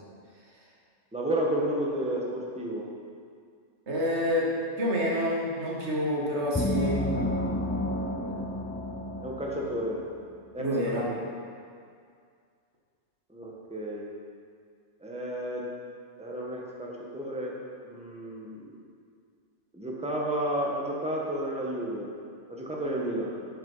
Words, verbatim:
Lavora col mondo de- sportivo. Eh, più o meno, non più, però sì, È un calciatore. È vero. professionale. Ok. Eh, era un ex calciatore. Mm, giocava, ha giocato nella Juve. Ha giocato nel Milan.